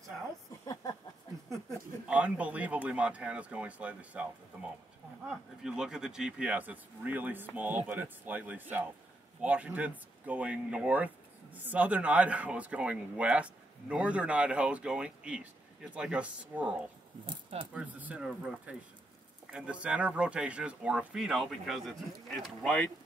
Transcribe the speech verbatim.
South? Unbelievably, Montana's going slightly south at the moment. Uh-huh. If you look at the G P S, it's really small, but it's slightly south. Washington's going north. Southern Idaho is going west. Northern Idaho is going east. It's like a swirl. Where's the center of rotation? And the center of rotation is Orofino because it's it's right